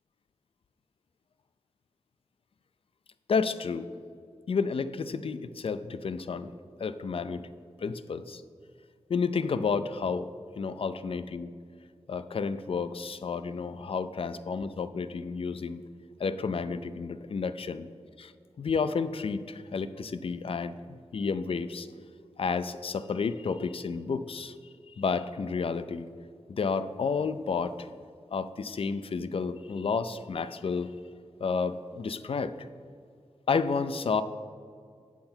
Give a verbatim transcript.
That's true. Even electricity itself depends on electromagnetic principles. When you think about how you know alternating uh, current works, or you know how transformers operating using electromagnetic indu- induction, we often treat electricity and E M waves as separate topics in books, but in reality, they are all part of the same physical laws Maxwell uh, described. I once saw